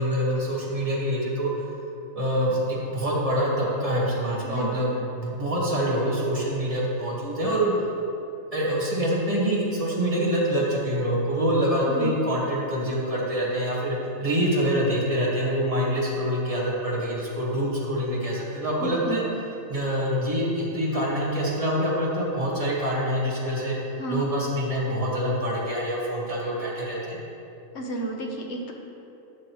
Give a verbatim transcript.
Level social media नहीं थे तो अ, एक बहुत बड़ा तबका है समाज का मतलब ब बहुत सारे लोग सोशल मीडिया पे मौजूद हैं और अ, उससे कह सकते हैं कि सोशल मीडिया की लत लग चुकी है उन लोगों को। वो लगातार कंटेंट कंज़्यूम करते रहते हैं या फिर रील्स वगैरह देखते रहते हैं। वो माइंडलेस स्क्रॉलिंग की आदत पड़ गई है जिसको डूम स्क्रॉलिंग भी कह सकते हैं। तो आपको लगता है अ, ये एक तो ये कारण की असर है और आपको लगता है बहुत सारे कारण हैं जिस वजह से हाँ। लोगों का स्क्रीन टाइम बहुत ज़्यादा बढ़ गया है या फ़ोन के आगे वो बैठे रहते हैं? ज़रूर, देखिए एक तो